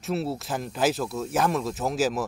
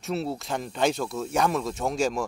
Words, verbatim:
중국산 다이소 그 야물 그 좋은 게 뭐